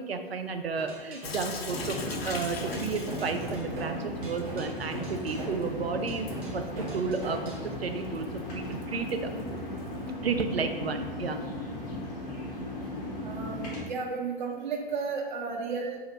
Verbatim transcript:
caffeine and uh, junk food to, uh, to create spikes and crashes worsen anxiety. So your body is first tool, uh, first steady tool. So treat, treat it, treat it like one. Yeah. Uh, yeah, when we come to like a, uh real